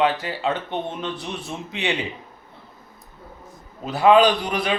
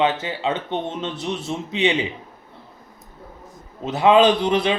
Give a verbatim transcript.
पाचे अडकवून जू झुंपियले उधाळ दुर्जड